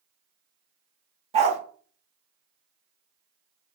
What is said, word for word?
(no speech)